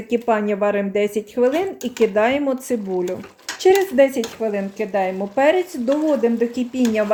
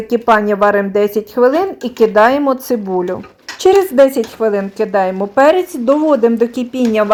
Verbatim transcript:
Кипання варимо десять хвилин і кидаємо цибулю. Через десять хвилин кидаємо перець, доводимо до кипіння